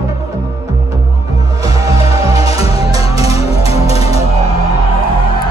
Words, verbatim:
(no speech)